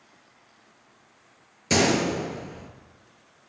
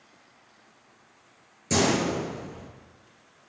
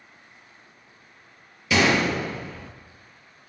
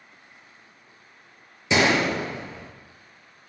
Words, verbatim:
(no speech)